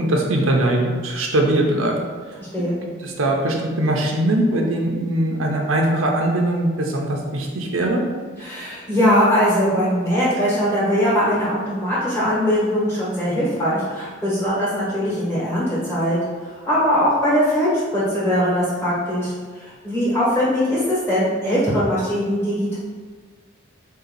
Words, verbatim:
und das Internet stabil bleibt. Gibt es da bestimmte Maschinen, bei denen eine einfache Anwendung besonders wichtig wäre? Ja, also beim Mähdrescher, da wäre eine automatische Anbindung schon sehr hilfreich, besonders natürlich in der Erntezeit. Aber auch bei der Feldspritze wäre das praktisch. Wie aufwendig ist es denn, ältere Maschinen, die